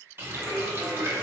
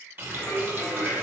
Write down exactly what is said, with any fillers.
(no speech)